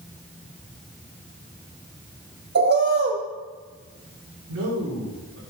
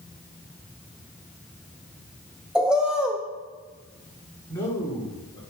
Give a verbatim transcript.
No.